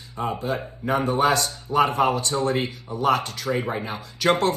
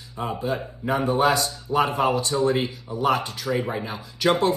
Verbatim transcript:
Uh, but nonetheless, a lot of volatility, a lot to trade right now. Jump over